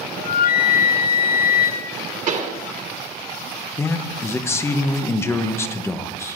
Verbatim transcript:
Air is exceedingly injurious to dogs.